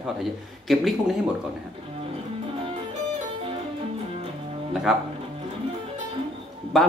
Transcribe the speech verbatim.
ทอดให้เยอะเก็บลิกพวกนี้ให้หมดก่อนนะครับนะครับ